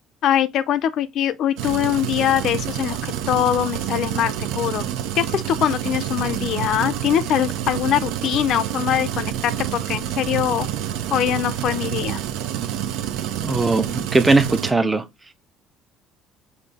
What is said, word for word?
Ay, te cuento que hoy, ti- hoy tuve un día de esos en los que todo me sale mal, te juro. ¿Qué haces tú cuando tienes un mal día? ¿Ah? ¿Tienes al- alguna rutina o forma de desconectarte? Porque en serio, hoy día no fue mi día. Oh, qué pena escucharlo.